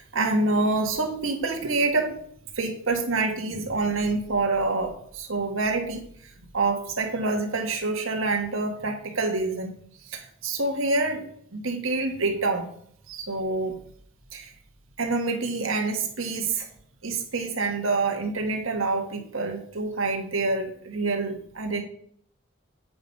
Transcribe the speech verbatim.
And uh, so people create a fake personalities online for uh, so variety of psychological, social, and uh, practical reason. So here detailed breakdown. So anonymity and space space and the internet allow people to hide their real identity